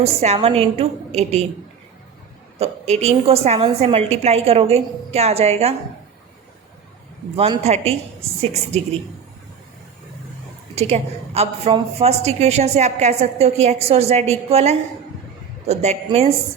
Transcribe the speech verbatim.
Seven into eighteen, तो eighteen को seven से मल्टीप्लाई करोगे क्या आ जाएगा वन थर्टी सिक्स डिग्री। ठीक है, अब फ्रॉम फर्स्ट इक्वेशन से आप कह सकते हो कि एक्स और जेड इक्वल है, तो दैट मीन्स